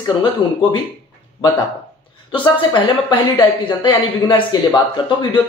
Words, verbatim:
करूंगा कि उनको भी बता पाऊं। तो सबसे पहले मैं पहली टाइप की जनता यानी बिगिनर्स के लिए बात करता हूं। वीडियो